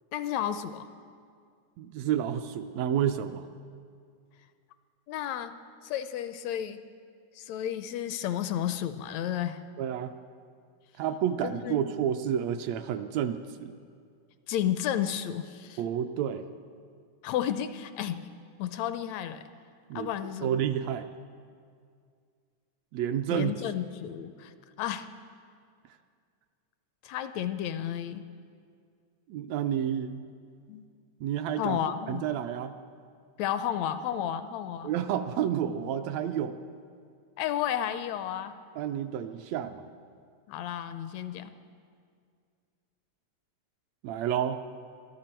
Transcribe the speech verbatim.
但是老鼠哦，这是老鼠，那为什么？那所以所以所以所以是什么什么鼠嘛，对不对？对啊，它不敢做就是错事，而且很正直。警政署。不对，我已经哎、我超厉害了哎，要、不然是什么？你多厉害，廉廉政署。政署。哎，差一点点而已。那你你还换我敢不敢再啊！来啊？不要换我啊，换我啊，换我不要啊！换我，我还有。哎、我也还有啊。那你等一下嘛，好啦，你先讲。来喽。